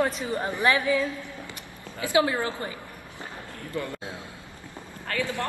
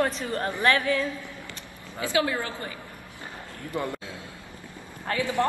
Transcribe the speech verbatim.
Going to eleven. It's gonna be real quick. You gonna I get the ball.